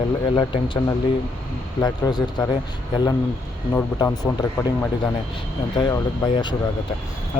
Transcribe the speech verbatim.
ಎಲ್ಲ ಎಲ್ಲ ಟೆನ್ಷನ್ನಲ್ಲಿ black rose ಇರ್ತಾರೆ. ಎಲ್ಲ ನೋಡ್ಬಿಟ್ಟು ಅವ್ನು ಫೋನ್ ರೆಕಾರ್ಡಿಂಗ್ ಮಾಡಿದ್ದಾನೆ ಅಂತ ಅವಳಿಗೆ ಭಯ ಶುರು ಆಗುತ್ತೆ.